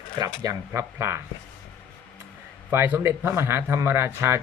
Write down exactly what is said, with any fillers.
กลับอย่างพลับพลาดฝ่ายสมเด็จพระมหาธรรมราชา